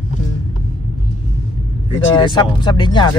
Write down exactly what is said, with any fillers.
Thì chị sắp sắp đến nhà rồi.